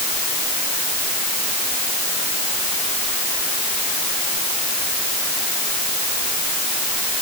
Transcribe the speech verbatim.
(no speech)